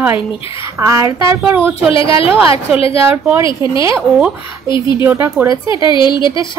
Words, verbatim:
হয়নি। আর তারপর ও চলে গেল, আর চলে যাওয়ার পর এখানে ও এই ভিডিওটা করেছে। এটা রেল গেটের